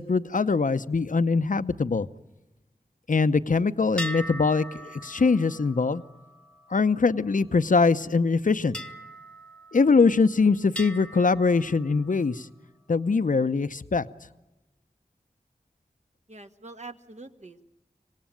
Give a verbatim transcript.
would otherwise be uninhabitable, and the chemical and metabolic exchanges involved are incredibly precise and efficient. Evolution seems to favor collaboration in ways that we rarely expect. Yes, well, absolutely.